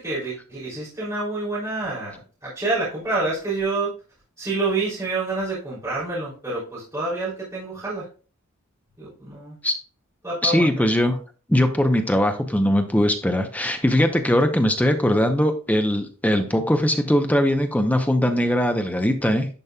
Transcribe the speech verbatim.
que hiciste una muy buena chida la compra. La verdad es que yo sí lo vi, sí me dieron ganas de comprármelo, pero pues todavía el que tengo jala. Digo, no, sí, pues yo, yo por mi trabajo pues no me pude esperar. Y fíjate que ahora que me estoy acordando, el, el Poco F siete Ultra viene con una funda negra delgadita, ¿eh?